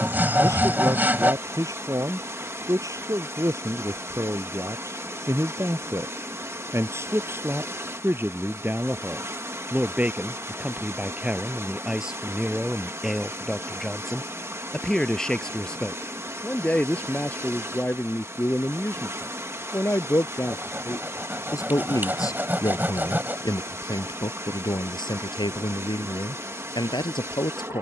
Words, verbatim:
Mister Gluck wrapped his form, which still glistened with pearly drops, in his bathrobe, and slip-slopped frigidly down the hall. Lord Bacon, accompanied by Karen and the ice for Nero and the ale for Doctor Johnson, appeared as Shakespeare spoke. One day this master was driving me through an amusement park when I broke down completely. This boat leads, wrote Henry in the complaint book that adorned the center table in the reading room, and that is a poet's corner.